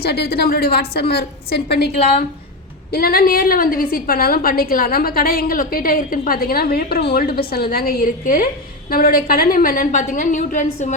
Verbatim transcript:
Chat எடுத்து நம்மளுடைய WhatsApp send பண்ணிக்கலாம், இல்லைனா நேரில் வந்து விசிட் பண்ணாலும் பண்ணிக்கலாம். நம்ம கடை எங்கே லொக்கேட் ஆகிருக்குன்னு பார்த்தீங்கன்னா விழுப்புரம் ஓல்டு பஸ் ஸ்டாண்டில் தாங்க இருக்குது. நம்மளுடைய கடை நேம் என்னென்னு பார்த்தீங்கன்னா நியூட்ரன்ஸ்